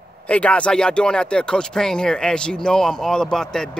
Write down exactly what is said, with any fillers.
Hey guys, how y'all doing out there? Coach Payne here. As you know, I'm all about that